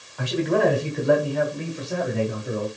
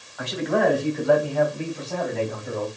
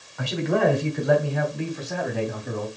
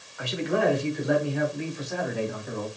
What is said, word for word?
I should be glad if you could let me have leave for Saturday, Doctor O.